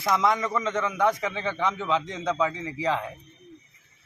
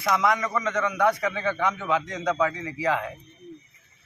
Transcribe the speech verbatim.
सामान्य को नज़रअंदाज करने का काम जो भारतीय जनता पार्टी ने किया है,